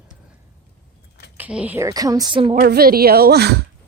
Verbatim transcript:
Okay, here comes some more video.